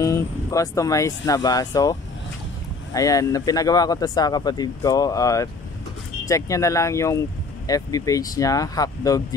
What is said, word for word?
customized na baso. Ayan, pinagawa ko to sa kapatid ko. Uh, check nyo na lang yung F B page niya, Hotdog